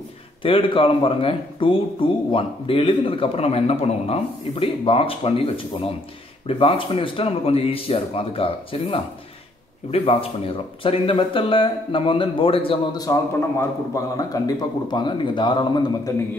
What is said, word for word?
Third காலம் பாருங்க two two one. இப்படி எழுதினதுக்கு அப்புறம் நம்ம என்ன பண்ணுவோம்னா இப்படி பாக்ஸ் பண்ணி வச்சுக்கணும். இப்படி பாக்ஸ் பண்ணி வச்சுட்டா நம்மளுக்கு கொஞ்சம் ஈஸியாக இருக்கும். அதுக்காக சரிங்களா, இப்படி பாக்ஸ் பண்ணிடுறோம். சரி, இந்த மெத்தடில் நம்ம வந்து போர்டு எக்ஸாமில் வந்து சால்வ் பண்ணால் மார்க் கொடுப்பாங்களான்னா கண்டிப்பாக கொடுப்பாங்க. நீங்கள் தாராளமாக இந்த மெத்தட் நீங்கள்